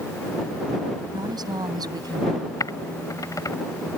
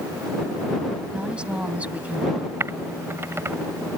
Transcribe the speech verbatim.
Not as long as we can.